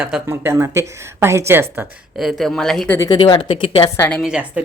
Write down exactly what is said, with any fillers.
जातात, मग त्यांना ते पाहायचे असतात. ते मलाही कधी कधी वाटतं की त्याच साड्या मी जास्त